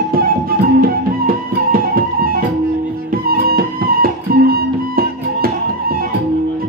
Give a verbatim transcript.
(no speech)